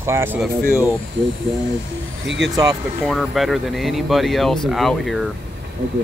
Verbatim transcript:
Class of the field. He gets off the corner better than anybody else out here.